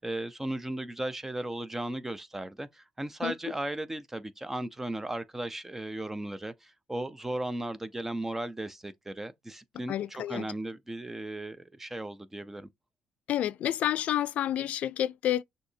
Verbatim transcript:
eee, sonucunda güzel şeyler olacağını gösterdi. Hani, Hı sadece hı. aile değil tabii ki, antrenör, arkadaş, eee, yorumları, o zor anlarda gelen moral destekleri, disiplin Harika çok gerçekten. önemli bir, eee, şey oldu diyebilirim. Evet, mesela şu an sen bir şirkette